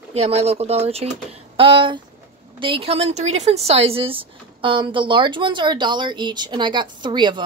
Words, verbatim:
Yeah, my local Dollar Tree. Uh, they come in three different sizes. Um, the large ones are a dollar each, and I got three of them.